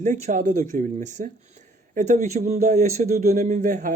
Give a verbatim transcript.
kağıda dökebilmesi. E tabii ki bunda yaşadığı dönemin ve